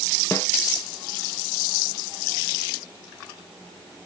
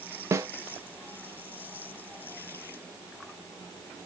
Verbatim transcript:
(no speech)